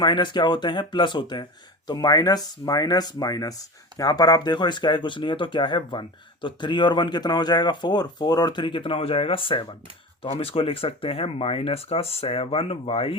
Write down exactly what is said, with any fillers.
Minus क्या होते हैं, प्लस होते हैं। तो माइनस माइनस माइनस, यहाँ पर आप देखो इसका कुछ नहीं है तो क्या है वन, तो थ्री और वन कितना हो जाएगा फोर, फोर और थ्री कितना हो जाएगा सेवन। तो हम इसको लिख सकते हैं माइनस का सेवन वाई